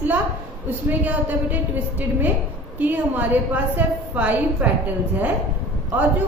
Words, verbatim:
उसमें क्या होता है बेटे ट्विस्टेड में कि हमारे पास है फाइव पेटल्स है और जो